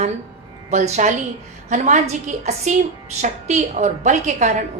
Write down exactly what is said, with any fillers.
बलशाली हनुमान जी की असीम शक्ति और बल के कारण